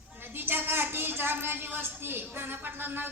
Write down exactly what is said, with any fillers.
नदीच्या काठी जांभळ्याची वस्ती नाना पाटलांना